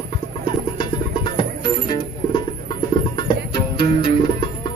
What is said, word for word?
(no speech)